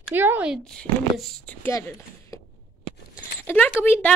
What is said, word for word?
We're all in this together. It's not gonna be that